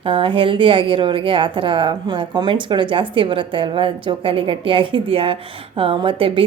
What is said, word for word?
healthy ಆಗಿರೋರಿಗೆ ಆ ಥರ ಕಾಮೆಂಟ್ಸ್ಗಳು ಜಾಸ್ತಿ ಬರುತ್ತೆ ಅಲ್ವಾ, ಜೋಕಾಲಿ ಗಟ್ಟಿಯಾಗಿದೆಯಾ ಮತ್ತು ಬಿ